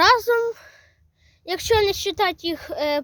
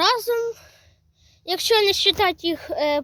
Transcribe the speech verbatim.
разом, якщо не вважати їх е,